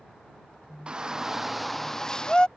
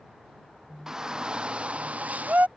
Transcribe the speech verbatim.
(no speech)